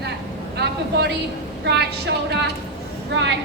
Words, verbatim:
That upper body, right shoulder, right